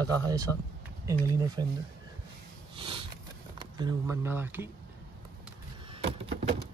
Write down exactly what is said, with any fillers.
La caja esa en el inner fender. No tenemos más nada aquí.